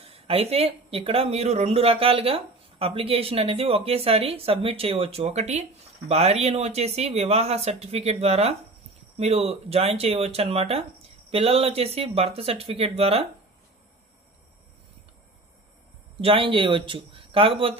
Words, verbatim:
అయితే ఇక్కడ మీరు రెండు రకాలుగా అప్లికేషన్ అనేది ఒకేసారి సబ్మిట్ చేయవచ్చు. ఒకటి భార్యను వచ్చేసి వివాహ సర్టిఫికేట్ ద్వారా మీరు జాయిన్ చేయవచ్చు అన్నమాట. పిల్లలను వచ్చేసి బర్త్ సర్టిఫికేట్ ద్వారా జాయిన్ చేయవచ్చు. కాకపోతే